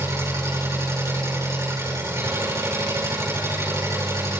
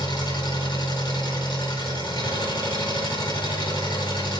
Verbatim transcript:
(no speech)